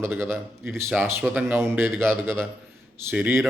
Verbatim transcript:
ఉండదు కదా, ఇది శాశ్వతంగా ఉండేది కాదు కదా. శరీరం